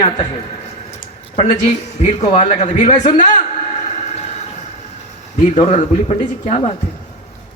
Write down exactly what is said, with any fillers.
आता है। पंडित जी भीड़ को वार लगाते, भीड़ भाई सुनना। भीड़ दौड़ कर बोली पंडित जी क्या बात है?